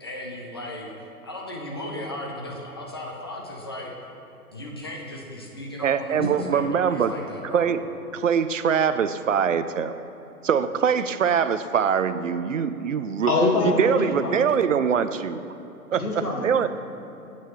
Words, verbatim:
And like, I don't think you will get hired because outside of Fox, it's like you can't just be speaking. And, and remember, like Clay Clay Travis fired him. So if Clay Travis firing you, you you, oh, they don't even they don't even want you. they don't.